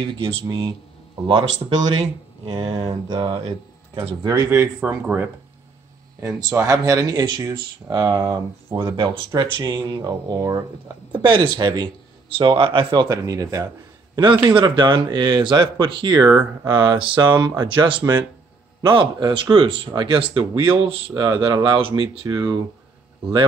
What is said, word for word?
It gives me a lot of stability, and uh, it has a very, very firm grip. And so I haven't had any issues um, for the belt stretching, or, or the bed is heavy. So I, I felt that it needed that. Another thing that I've done is I've put here uh, some adjustment knob uh, screws. I guess the wheels uh, that allows me to level